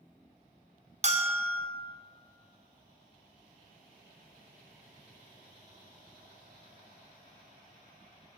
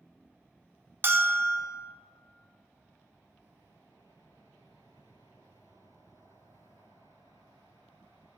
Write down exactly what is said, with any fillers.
(no speech)